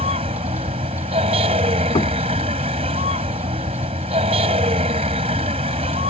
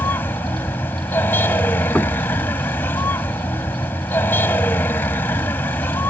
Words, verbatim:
(no speech)